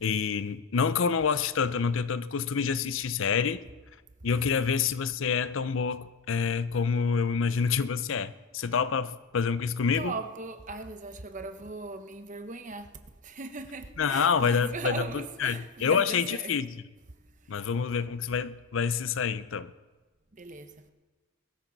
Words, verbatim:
E não que eu não goste tanto, eu não tenho tanto costume de assistir série, e eu queria ver se você é tão boa é, como eu imagino que você é. Você topa fazer um quiz comigo? Topo. Ai, mas eu acho que agora eu vou me envergonhar. Não, vai dar, vai dar tudo Vamos. certo. Eu Vai dar achei certo. difícil, mas vamos ver como que você vai, vai se sair, então. Beleza.